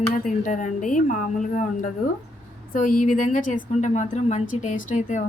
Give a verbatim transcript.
ఇలా తింటారండి, మామూలుగా ఉండదు. సో ఈ విధంగా చేసుకుంటే మాత్రం మంచి టేస్ట్ అయితే